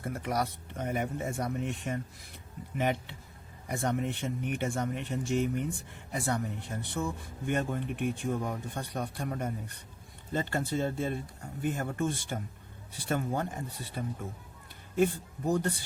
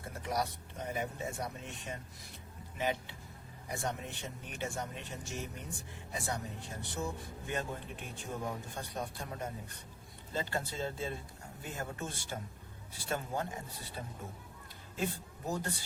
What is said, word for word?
in the class eleventh examination, net examination, NEET examination, J E E means examination. So we are going to teach you about the first law of thermodynamics. Let's consider there we have a two system, system one and the system two. If both the